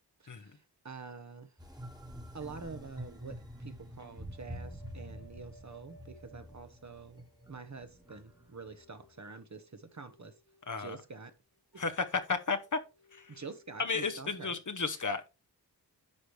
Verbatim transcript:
Mm-hmm. Uh, a lot of uh, what people call jazz and neo soul, because I've also, my husband really stalks her. I'm just his accomplice. Jill Uh, Scott. I Jill Scott, mean, he it's stalks it's her. just it's just Scott.